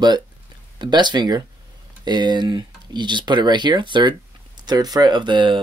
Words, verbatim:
But the best finger, and you just put it right here, third, third fret of the